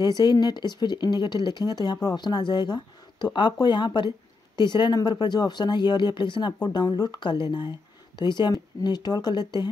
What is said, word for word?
जैसे ही net speed indicator लिखेंगे तो यहाँ पर ऑप्शन आ जाएगा। तो आपको यहाँ पर तीसरे नंबर पर जो ऑप्शन है ये वाली एप्लीकेशन आपको डाउनलोड कर लेना है। तो इसे हम इंस्टॉल कर लेते हैं।